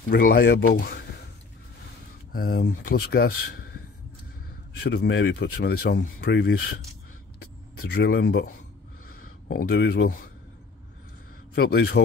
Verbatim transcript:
reliable. Um, plus gas. Should have maybe put some of this on previous to drilling, but what we'll do is we'll fill up these holes.